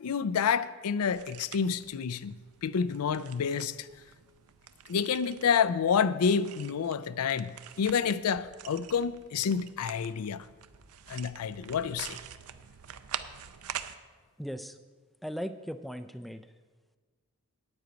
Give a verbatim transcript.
you that in an extreme situation. People do not best. They can with the what they know at the time, even if the outcome isn't idea and the ideal. What do you say? Yes, I like your point you made.